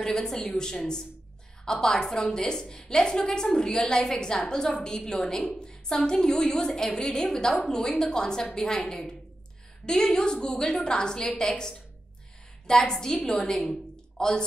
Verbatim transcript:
driven solutions. Apart from this, let's look at some real life examples of deep learning, something you use every day without knowing the concept behind it. Do you use Google to translate text? That's deep learning. Also,